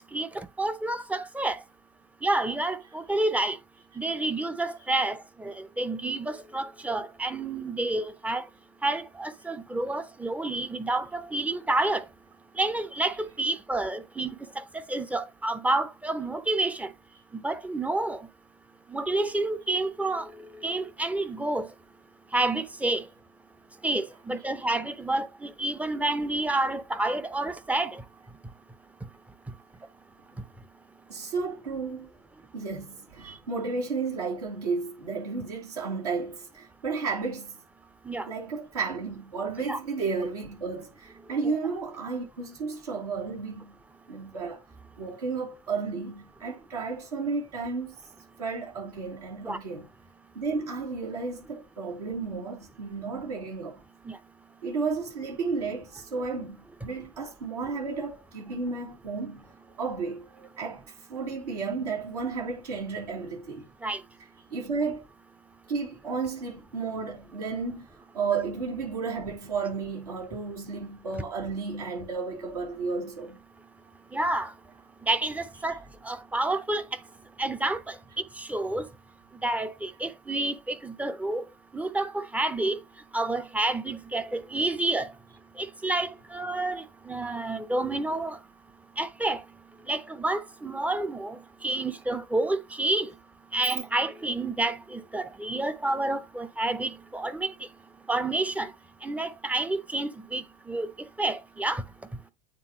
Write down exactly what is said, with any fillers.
create a personal success. Yeah, you are totally right. They reduce the stress, uh, they give a structure, and they help help us uh, grow slowly without uh, feeling tired. Like, like the people think success is uh, about uh, motivation, but no, motivation came from came and it goes. Habits say stays, but the habit work even when we are tired or sad. So true. Yes, motivation is like a guest that visits sometimes, but habits Yeah, like a family always yeah, be there with us. And you know, I used to struggle with uh, waking up early. I tried so many times, failed again and yeah, again. Then I realized the problem was not waking up. yeah. It was sleeping late, so I built a small habit of keeping my home away at four p m. That one habit changed everything. Right. If I keep on sleep mode, then uh, it will be good habit for me uh, to sleep uh, early and uh, wake up early also. Yeah, that is a, such a powerful ex- example. It shows that if we fix the ro- root of a habit, our habits get easier. It's like a uh, domino effect. Like one small move changed the whole chain. And I think that is the real power of a habit formati- formation and that tiny change big uh, effect. Yeah.